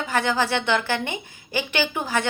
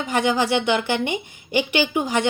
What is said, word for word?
ভাজা ভাজার দরকার নেই, একটু একটু ভাজা